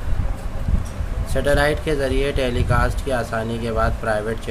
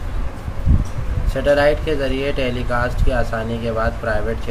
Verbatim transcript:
satellite के जरिए telecast की आसानी के बाद प्राइवेट